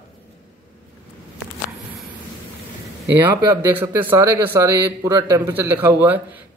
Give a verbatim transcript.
यहाँ पे आप देख सकते हैं सारे के सारे पूरा टेम्परेचर लिखा हुआ है